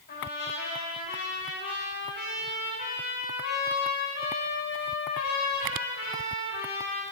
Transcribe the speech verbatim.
(no speech)